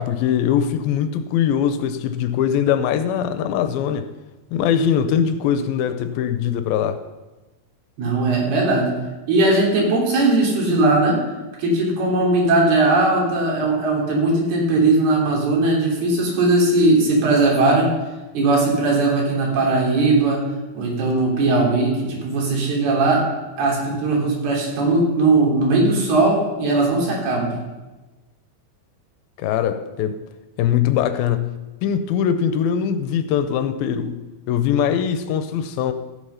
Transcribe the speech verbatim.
porque eu fico muito curioso com esse tipo de coisa, ainda mais na, na Amazônia. Imagina o tanto de coisa que não deve ter perdida pra lá. Não, é verdade. E a gente tem poucos registros de lá, né? Porque, tipo, como a umidade é alta, é, um- é, um- tem muito intemperismo na Amazônia, é difícil as coisas se, se preservarem, igual se preserva aqui na Paraíba, ou então no Piauí, que, tipo, você chega lá, as pinturas rupestres estão no, no, no meio do sol e elas não se acabam. Cara, é, é muito bacana. Pintura, pintura eu não vi tanto lá no Peru. Eu vi mais construção.